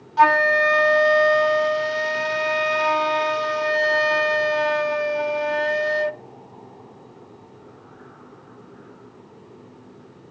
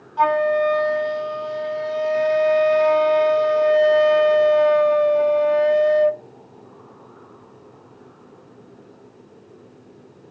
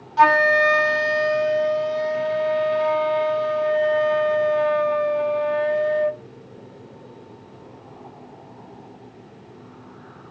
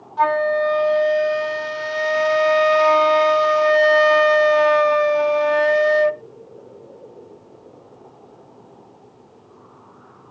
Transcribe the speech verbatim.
(no speech)